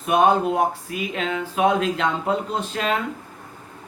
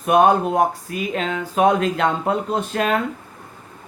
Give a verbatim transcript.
solve worksheet, uh, solve example question.